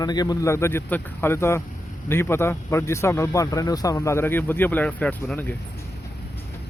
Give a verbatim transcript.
ਕਿ ਮੈਨੂੰ ਲੱਗਦਾ ਜਿੱਦ ਤੱਕ ਹਾਲੇ ਤਾਂ ਨਹੀਂ ਪਤਾ, ਪਰ ਜਿਸ ਹਿਸਾਬ ਨਾਲ ਬਣ ਰਹੇ ਨੇ ਉਸ ਹਿਸਾਬ ਨਾਲ ਲੱਗ ਰਿਹਾ ਕਿ ਵਧੀਆ ਫਲੈਟਸ ਬਣਨਗੇ।